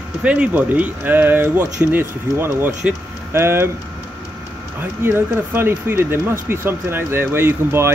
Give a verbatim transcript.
if anybody uh, watching this, if you want to watch it, um, I, you know, got a funny feeling there must be something out there where you can buy